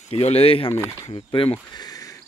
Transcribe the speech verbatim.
Y yo le dije a mi, a mi primo,